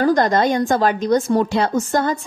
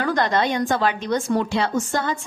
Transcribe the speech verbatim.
दादा यांचा वाढदिवस मोठ्या उत्साहात